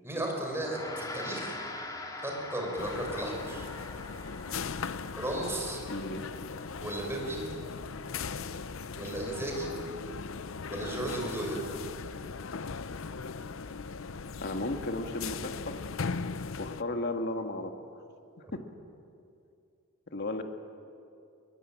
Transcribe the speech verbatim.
مين أكتر لاعب في التاريخ خد طرد الكارت الأحمر؟ راموس ولا بيبي ولا إنزاجي ولا جيرارد بيكيه؟ أنا ممكن أمشي بالمسافة واختار اللاعب اللي أنا معاه اللي هو